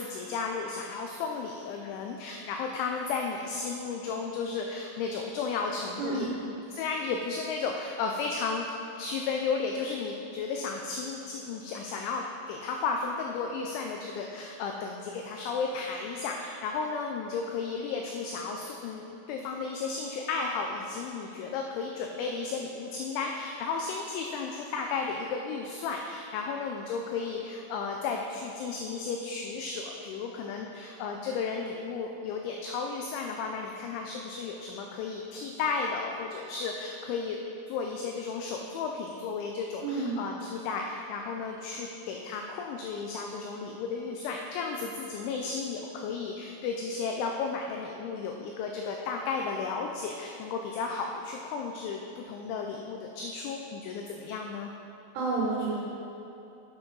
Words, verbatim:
节假日想要送礼的人，然后他们在你心目中就是那种重要程度，也虽然也不是那种呃非常区分优劣，就是你觉得想亲亲，你想想要给他划分更多预算的这个呃等级，给他稍微排一下，然后呢，你就可以列出想要送嗯对方的一些兴趣爱好，以及你觉得可以准备的一些礼物清单，然后先计算出大概的一个预算，然后呢，你就可以呃再去进行一些取舍，比如可能呃这个人礼物有点超预算的话，那你看看是不是有什么可以替代的，或者是可以做一些这种手作品作为这种呃替代，然后呢去给他控制一下这种礼物的预算，这样子自己内心也可以对这些要购买的礼物有一个这个大概的了解，能够比较好的去控制不同的礼物的支出，你觉得怎么样呢？哦，我觉得